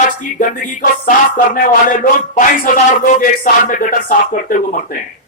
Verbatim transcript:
समाज की गंदगी को साफ करने वाले लोग बाईस हजार लोग एक साल में गटर साफ करते हुए मरते हैं।